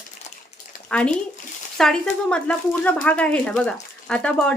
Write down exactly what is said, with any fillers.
आणि साडीचा जो मधला पूर्ण भाग आहे ना बघा, आता बॉर्डर